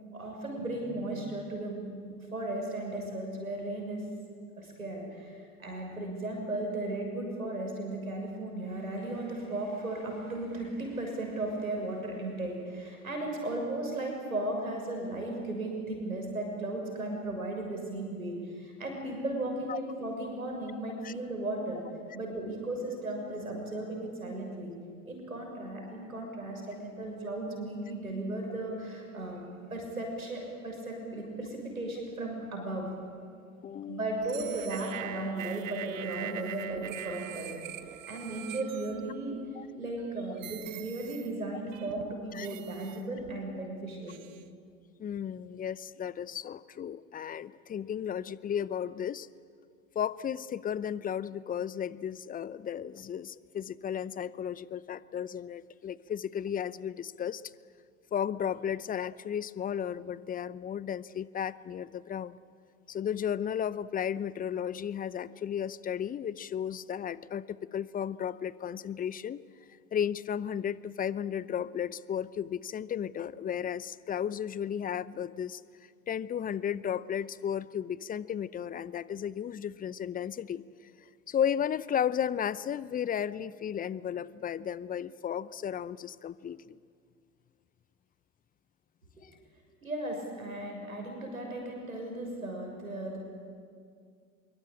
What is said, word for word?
often bring moisture to the forest and deserts where rain is scarce. And for example, the redwood forest in the California rely on the fog for up to thirty percent of their water intake. And it's almost like fog has a life-giving thickness that clouds can't provide in the same way. And people walking in foggy morning might feel the water, but the ecosystem is observing it silently. In contrast, in contrast, technical clouds mainly deliver the um, perception, percep- like precipitation from above, but don't wrap around life underground level like a storm does. And nature really, like, uh, it's really designed fog to be both tangible and beneficial. Hmm, yes, that is so true. And thinking logically about this, fog feels thicker than clouds because like this, uh, there's this physical and psychological factors in it. Like physically, as we discussed, fog droplets are actually smaller, but they are more densely packed near the ground. So the Journal of Applied Meteorology has actually a study which shows that a typical fog droplet concentration range from one hundred to five hundred droplets per cubic centimeter, whereas clouds usually have uh, this ten to one hundred droplets per cubic centimeter, and that is a huge difference in density. So even if clouds are massive, we rarely feel enveloped by them, while fog surrounds us completely. Yes, and adding to that, I can tell this uh, the